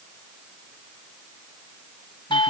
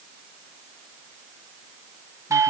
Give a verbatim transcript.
(no speech)